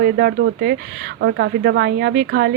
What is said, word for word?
दर्द होते और काफ़ी दवाइयाँ भी खा ली।